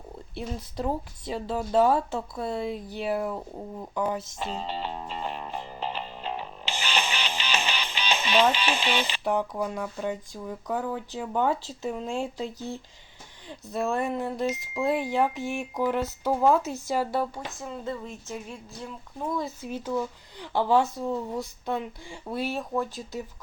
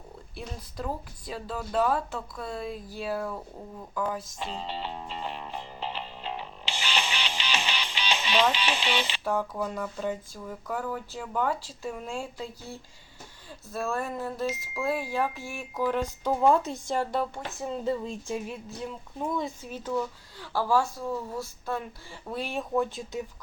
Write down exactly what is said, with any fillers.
інструкція, додаток є у Асі. Бачите, ось так вона працює. Коротше, бачите, в неї такий зелений дисплей. Як її користуватися, допустим, дивіться, відімкнули світло, а вас в устан... ви її хочете включити.